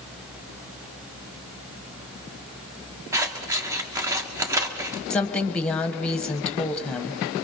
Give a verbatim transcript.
Something beyond reason told him